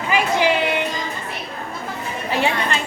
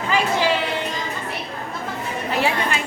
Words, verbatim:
Hi, Jay! Ayan yung